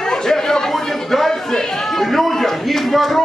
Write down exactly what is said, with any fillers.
Это будет дальше людям не двором.